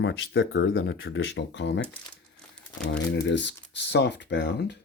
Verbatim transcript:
much thicker than a traditional comic, uh, and it is soft bound.